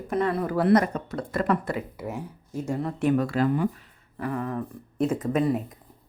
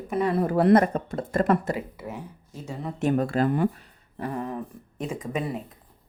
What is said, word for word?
இப்போ நான் ஒரு ஒன்றரை ಕಪ್ ಹತ್ರ ಪಂತರಿಟ್ಟರೆ ಇದು ನೂറ്റി ಎಂಬತ್ತು ಗ್ರಾಮ್ ಇದಕ್ಕೆ ಬೆಣ್ಣೆಗೆ